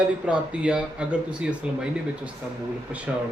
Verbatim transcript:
ਦੀ ਪ੍ਰਾਪਤੀ ਆ ਅਗਰ ਤੁਸੀਂ ਅਸਲ ਮਾਇਨੇ ਵਿੱਚ ਉਸ ਦਾ ਮੂਲ ਪਛਾਣ